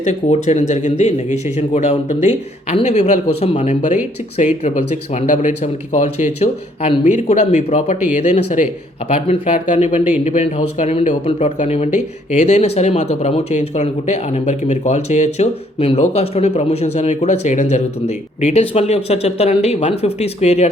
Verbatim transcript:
అయితే కోట్ చేయడం జరిగింది. నెగోషియేషన్ కూడా ఉంటుంది. అన్ని వివరాల కోసం మా number eight six eight triple six one double eight సెవెన్కి కాల్ చేయొచ్చు. అండ్ మీరు కూడా మీ ప్రాపర్టీ ఏదైనా సరే, అపార్ట్మెంట్ ఫ్లాట్ కానివ్వండి, ఇండిపెండెంట్ హౌస్ కానివ్వండి, ఓపెన్ ప్లాట్ కానివ్వండి, ఏదైనా సరే మాతో ప్రమోట్ చేయించుకోవాలనుకుంటే ఆ నెంబర్కి మీరు కాల్ చేయొచ్చు. మేము లో కాస్ట్లోనే ప్రమోషన్స్ అనేవి కూడా చేయడం జరుగుతుంది. డీటెయిల్స్ మళ్ళీ ఒకసారి చెప్తానండి. One fifty square yard